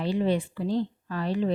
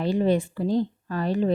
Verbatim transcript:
oil వేసుకుని oil